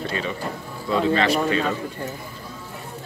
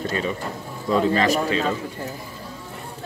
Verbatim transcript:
Potato. Loaded oh, yeah, mashed loaded potato. Mashed potato.